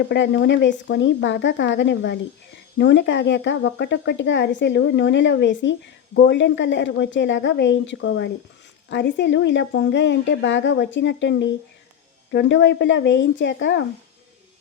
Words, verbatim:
ఇప్పుడు నూనె వేసుకొని బాగా కాగనివ్వాలి. నూనె కాగాక ఒక్కటొక్కటిగా అరిసెలు నూనెలో వేసి గోల్డెన్ కలర్ వచ్చేలాగా వేయించుకోవాలి. అరిసెలు ఇలా పొంగాయంటే బాగా వచ్చినట్టండి. రెండు వైపులా వేయించాక